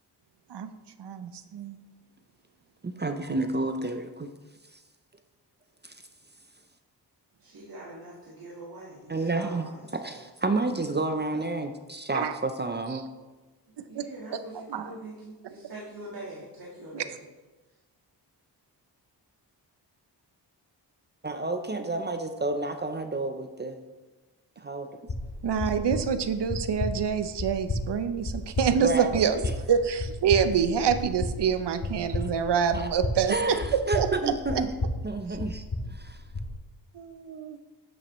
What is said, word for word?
I'm trying to see. I'm probably finna go up there real quick. She got enough to give away. I know. I, I might just go around there and shop for some. Yeah, that's what you do, Nikki. Just take you a bag. Take you a bag. My old campus, I might just go knock on her door with the holders. Nah, this what you do. Tell Jace, Jace, bring me some candles right. on your still. He'll be happy to steal my candles and ride them up there.